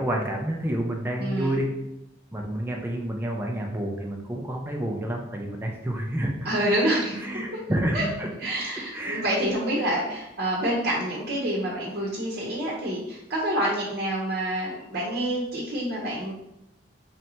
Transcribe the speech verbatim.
hoàn cảnh á, thí dụ mình đang vui Ừm. đi, mình mình nghe tự nhiên mình nghe một bản nhạc buồn thì mình cũng hông thấy buồn cho lắm, tại vì mình đang vui. Ừ, đúng rồi. Vậy thì không biết là, ờ, bên cạnh những cái điều mà bạn vừa chia sẻ á, thì có cái loại nhạc nào mà bạn nghe chỉ khi mà bạn